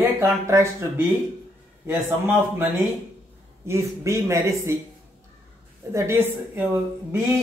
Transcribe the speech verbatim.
A contrasts to B, a sum of money if B marries C. That is, uh, B